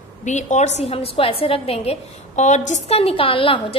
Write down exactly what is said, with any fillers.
B और सी हम इसको ऐसे रख देंगे और जिसका निकालना हो